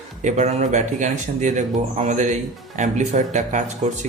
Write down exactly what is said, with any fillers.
এবার আমরা battery connection দিয়ে দেখব আমাদের এই অ্যাম্পলিফায়ারটা কাজ করছে